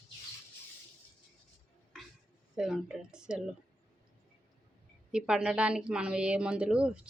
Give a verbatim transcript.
friends yellow ఈ పండడానికి మనం ఏ మందులు